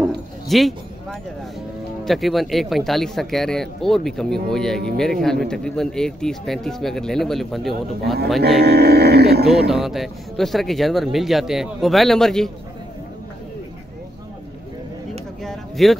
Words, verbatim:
जी तकरीबन एक पैंतालीस तक कह रहे हैं, और भी कमी हो जाएगी मेरे ख्याल में। तकरीबन एक तीस पैंतीस में अगर लेने वाले बंदे हो तो बात बन जाएगी, ठीक है। दो दांत है तो इस तरह के जानवर मिल जाते हैं। मोबाइल नंबर जी जीरो